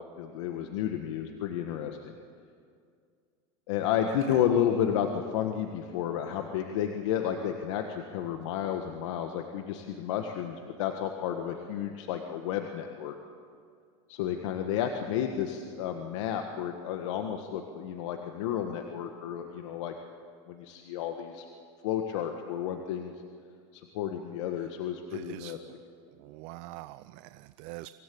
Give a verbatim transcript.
It it was new to me, it was pretty interesting. And I did know a little bit about the fungi before, about how big they can get, like, they can actually cover miles and miles, like, we just see the mushrooms, but that's all part of a huge, like, a web network. So they kinda they actually made this, um, map where it uh, it almost looked, you know, like a neural network or, you know, like when you see all these flow charts where one thing's supporting the other, so it was It pretty is interesting. wow, man, that is